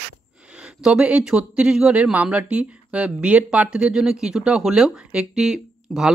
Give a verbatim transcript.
তবে এই ছত্তিশগড়ের মামলাটি বিএড প্রার্থীদের জন্য কিছুটা হলেও একটি ভালো